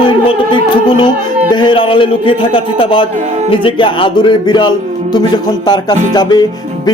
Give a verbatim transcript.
মতো তীর্থগুলো দেহের আড়ালে লুকিয়ে থাকা চিতাবাঘ নিজেকে আদরের বিড়াল, তুমি যখন তার কাছে যাবে